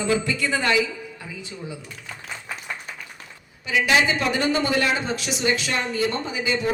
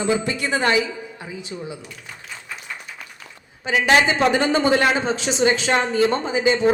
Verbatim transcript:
സമർപ്പിക്കുന്നതായി അറിയിച്ചുകൊള്ളുന്നു. രണ്ടായിരത്തി പതിനൊന്ന് മുതലാണ് ഭക്ഷ്യസുരക്ഷാ നിയമം അതിന്റെ